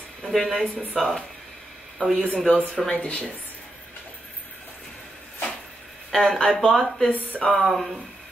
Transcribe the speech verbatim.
and they're nice and soft. I'll be using those for my dishes. And I bought this um,